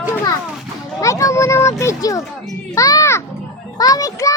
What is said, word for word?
May ka muna mag-video. Pa! Pa, wait lang!